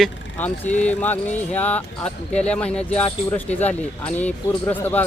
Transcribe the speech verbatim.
आमची मागणी ह्या गेल्या महिन्यात जी अतिवृष्टी झाली आणि पूरग्रस्त भाग